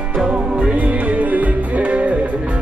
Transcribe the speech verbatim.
Don't really